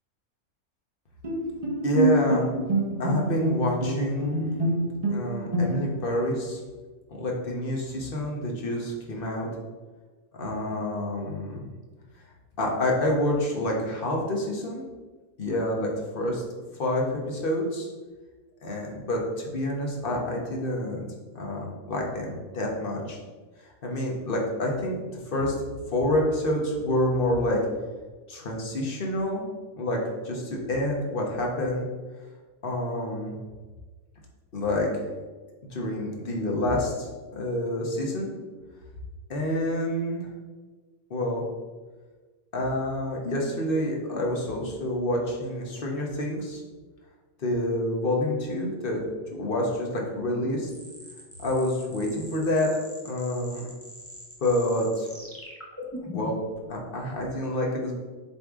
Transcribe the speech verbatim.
Yeah, I've been watching um, Emily Paris, like the new season that just came out. Um, I, I I watched like half the season. Yeah, like the first five episodes. And but to be honest, I I didn't uh like them that much. I mean, like I think the first four episodes were more like transitional, like just to end what happened. Um, like during the last uh, season, and well, uh yesterday I was also watching Stranger Things, the volume two that was just like released. I was waiting for that, um but well, i, I I didn't like it as